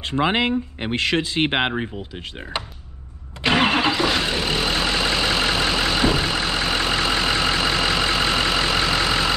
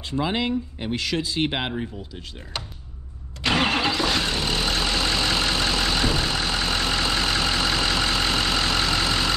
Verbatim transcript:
It's running, and we should see battery voltage there.